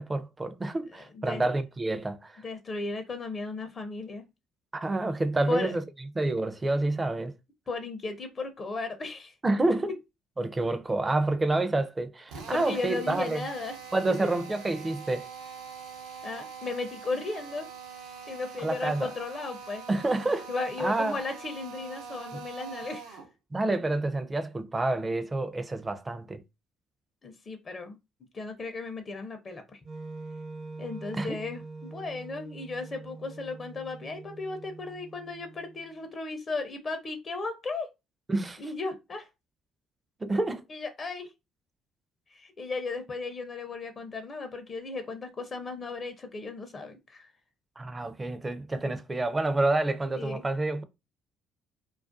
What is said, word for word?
por por por andar de De inquieta. destruir la economía de una familia. Ah, que tal vez Por desde ahí se divorció, ¿sí sabes? por inquieta y por cobarde. ¿Por qué borcó? Ah, porque no avisaste. Ah, Porque yo no okey, dije dale. nada. Cuando se rompió, ¿qué hiciste? Ah, me metí corriendo y me fui A a la llorar para casa. otro lado, pues. Iba iba como Ah, la Chilindrina sobándome las nalgas. dale, pero te sentías culpable, eso eso es bastante. Sí, pero yo no quería que me metieran la pela, pues. Entonces, bueno, y yo hace poco se lo cuento a papi: "Ay, papi, ¿vos te acuerdas de cuando yo perdí el retrovisor?". Y papi: "¿Qué vos qué?". Y yo: "Ah", y yo: "Ay". Y ya yo después de ahí yo no le volví a contar nada, porque yo dije: "¿Cuántas cosas más no habré hecho que ellos no saben?". Ah, okey, entonces ya tienes cuidado. Bueno, pero dale, cuando tu Sí. papá se dio